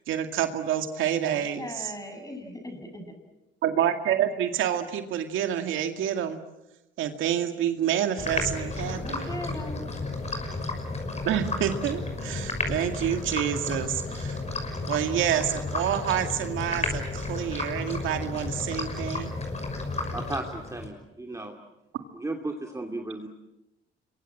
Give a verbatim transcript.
get a couple of those paydays. But Marquez be telling people to get them, hey, get them, and things be manifesting and happening. Thank you, Jesus. Well, yes, if all hearts and minds are clear, anybody want to say anything? Apostle Tammy, you know, your book is going to be released